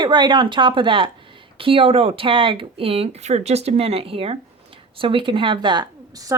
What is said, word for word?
right on top of that Kyoto tag ink for just a minute here, so we can have that